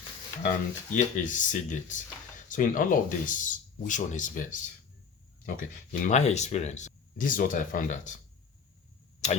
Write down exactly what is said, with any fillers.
and here is Seagate. So in all of this, which one is best? Okay, in my experience, this is what I found out.